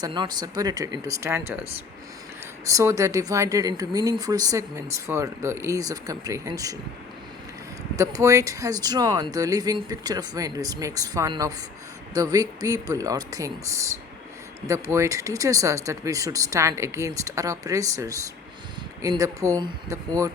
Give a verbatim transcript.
are not separated into stanzas, so they are divided into meaningful segments for the ease of comprehension. The poet has drawn the living picture of wind, which makes fun of the weak people or things. The poet teaches us that we should stand against our oppressors. In the poem, the poet